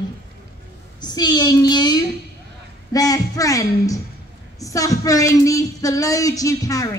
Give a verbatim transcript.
seeing you, their friend, suffering neath the load you carry.